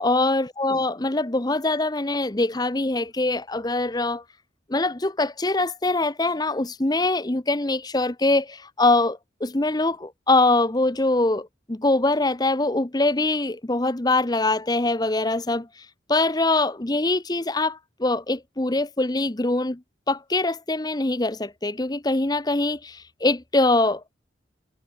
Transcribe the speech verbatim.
और अ, मतलब बहुत ज़्यादा मैंने देखा भी है कि अगर अ, मतलब जो कच्चे रास्ते रहते हैं ना, उसमें यू कैन मेक श्योर के अ, उसमें लोग अ, वो जो गोबर रहता है, वो उपले भी बहुत बार लगाते हैं वगैरह सब। पर अ, यही चीज़ आप अ, एक पूरे फुल्ली ग्रोन पक्के रास्ते में नहीं कर सकते, क्योंकि कहीं न कहीं इट